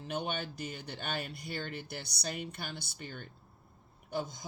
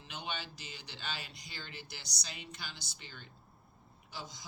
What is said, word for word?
No idea that I inherited that same kind of spirit of